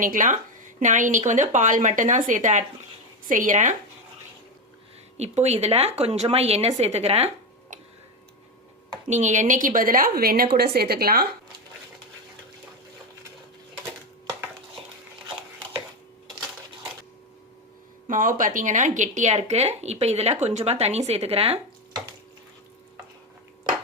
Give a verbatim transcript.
பண்ணிக்கலாம். நான் இன்னைக்கு வந்து பால் மட்டும்தான் சேர்த்து ஆட் செய்கிறேன். இப்போ இதில் கொஞ்சமாக எண்ணெய் சேர்த்துக்கிறேன். நீங்கள் எண்ணெய்க்கு பதிலாக வெண்ணெய் கூட சேர்த்துக்கலாம். மாவு பார்த்தீங்கன்னா கெட்டியாக இருக்குது. இப்போ இதில் கொஞ்சமாக தண்ணி சேர்த்துக்கிறேன்.